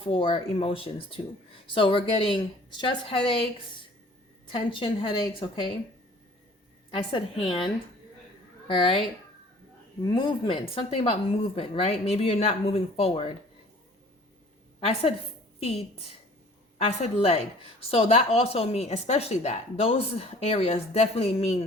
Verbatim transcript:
for emotions too. So we're getting stress headaches, tension headaches, okay? I said hand, all right? Movement, something about movement, right? Maybe you're not moving forward. I said feet, I said leg. So that also means, especially that, those areas definitely mean